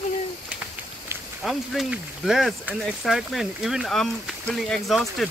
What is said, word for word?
I'm feeling blessed and excitement. Even I'm feeling exhausted.